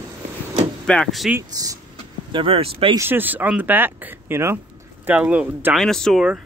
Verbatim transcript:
Back seats. They're very spacious on the back, you know. Got a little dinosaur